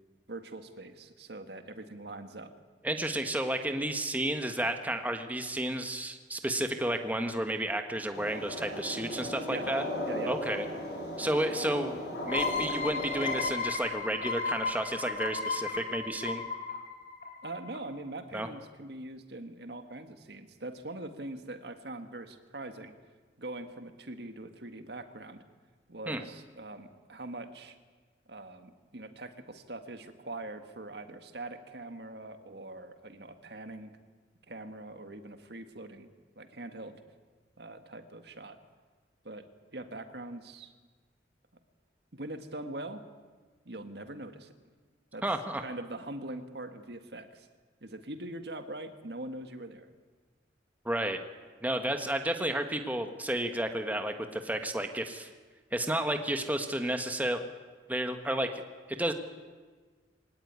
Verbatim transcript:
virtual space so that everything lines up. Interesting. So like in these scenes, is that kind of, are these scenes specifically like ones where maybe actors are wearing those type of suits and stuff like that? Yeah, yeah. Okay. So it, so maybe you wouldn't be doing this in just like a regular kind of shot scene. It's like very specific maybe scene? Uh, no, I mean matte paintings no? can be used in, in all kinds of scenes. That's one of the things that I found very surprising going from a two D to a three D background was hmm. um, how much um, you know, technical stuff is required for either a static camera or a, you know, a panning camera or even a free floating like handheld uh, type of shot. But yeah, backgrounds, when it's done well, you'll never notice it. That's huh. kind of the humbling part of V F X, is if you do your job right, no one knows you were there. Right. No, that's, I've definitely heard people say exactly that, like with effects, like if, it's not like you're supposed to necessarily, or like, it does,